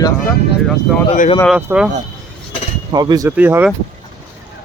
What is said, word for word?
রাস্তা রাস্তা আমাদের দেখে না রাস্তা অফিস যেতেই হবে